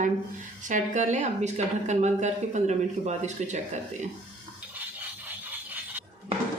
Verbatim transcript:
Time set कर लें। अब इसका ढक्कन बंद करके पंद्रह मिनट के बाद इसको चेक करते हैं।